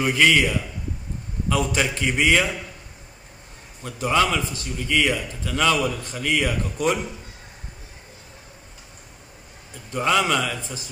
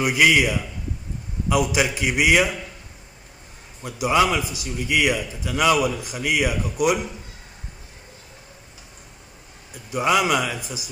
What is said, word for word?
الفسيولوجية أو تركيبية، والدعامة الفسيولوجية تتناول الخلية ككل. الدعامة الفسيولوجية